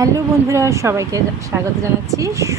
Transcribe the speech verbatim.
hello বন্ধুরা, সবাইকে স্বাগত জানাচ্ছি